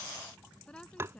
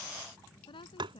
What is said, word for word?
But as I said,